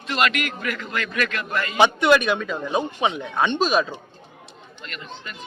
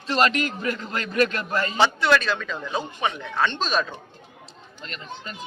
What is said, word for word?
பத்து வாட்டி பிரேக்கப் ஆகி பிரேக்கப் ஆகி பத்து வாட்டி கம்மிட் ஆகுது. லவ் பண்ணல, அன்பு காட்டுறோம்.